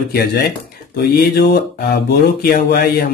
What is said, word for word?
किया जाए। तो ये जो बोरो किया हुआ है ये